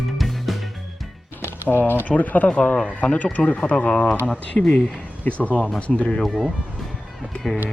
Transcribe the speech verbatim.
어, 조립하다가, 바늘 쪽 조립하다가 하나 팁이 있어서 말씀드리려고 이렇게